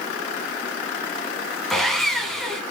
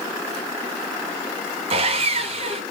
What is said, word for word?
(no speech)